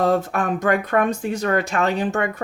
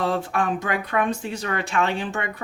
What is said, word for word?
of um, breadcrumbs. These are Italian breadcrumbs.